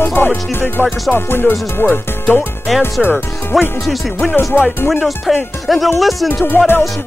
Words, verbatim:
How much do you think Microsoft Windows is worth? Don't answer. Wait until you see Windows Write and Windows Paint, and then listen to what else you